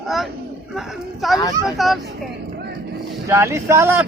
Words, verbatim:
चालीस पचास चालीस साल